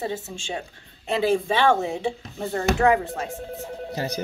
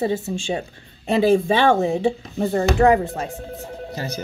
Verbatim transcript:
citizenship and a valid Missouri driver's license. Can I see